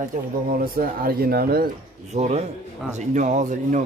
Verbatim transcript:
Xudo xolasa originali zo'ri. Ino hozir ino